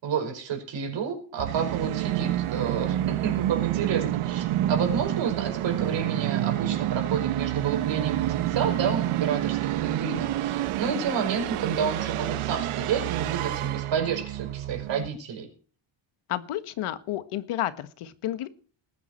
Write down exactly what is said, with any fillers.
ловит всё-таки еду, а папа вот сидит. Э, ну, как интересно. А вот можно узнать, сколько времени обычно проходит между вылуплением птенца, да, у императорских пингвинов, ну и тем моментом, когда он уже может сам стоять, ну, двигаться без поддержки всё-таки своих родителей? Обычно у императорских пингвинов